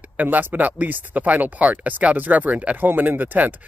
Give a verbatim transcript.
And last but not least, the final part, a scout is reverent at home and in the tent,